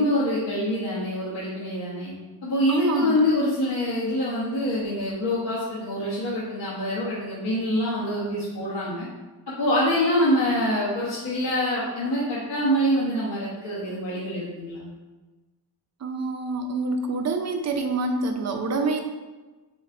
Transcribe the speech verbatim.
ஒரு கல்வி தானே, ஒரு படிப்பினை தானே. அப்போ இதுக்கு ஆமாங்க. வந்து ஒரு சில இதுல வந்து நீங்க இவ்ளோ காசு கட்டுங்க, ஒரு லட்சம் ரூபாய் கட்டுங்க, ஐம்பதாயிரம் ரூபாய் கட்டுங்க அப்டின்னுலாம் வந்து ஒரு ஃபீஸ் போடுறாங்க. அப்போ அதையெல்லாம் நம்ம குறைச்சுட்டு இல்ல அந்த மாரி கட்டாமலே வந்து நம்ம கத்துக்கிறதுக்கு எதுவும் வழிகள் இருக்குங்களா? ஆ உங்களுக்கு உடைமை தெரியுமான்னு தெரியல. உடைமை